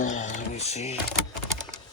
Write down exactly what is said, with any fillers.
Let me see.